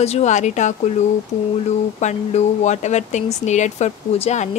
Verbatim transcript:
రోజు అరిటాకులు పూలు పండ్లు what ever things needed for పూజ అన్ని